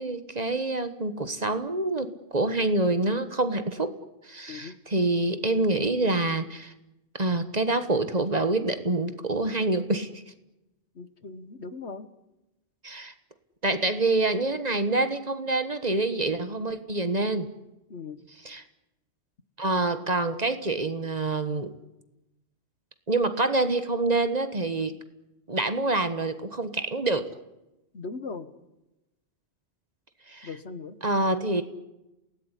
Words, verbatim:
cái, ơ, cuộc sống của hai người nó không hạnh phúc, Ừm hứm. thì em nghĩ là, ờ, cái đó phụ thuộc vào quyết định của hai người. Ừm, ừm, đúng rồi. Tại tại vì, à, như thế này, nên hay không nên á thì ly dị là không bao giờ nên. Ừm. Ờ, còn cái chuyện, ờ nhưng mà có nên hay không nên á thì đã muốn làm rồi thì cũng không cản được. Đúng rồi. Rồi sao nữa? Ờ, thì